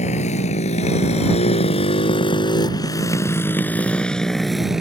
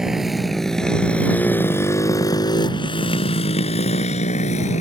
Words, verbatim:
(no speech)